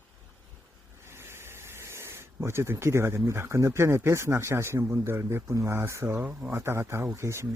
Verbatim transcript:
뭐 어쨌든 기대가 됩니다. 건너편에 배스 낚시 하시는 분들 몇 분 와서 왔다 갔다 하고 계십니다.